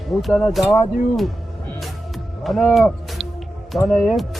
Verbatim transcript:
હું તને જવા દઉં અને તને એક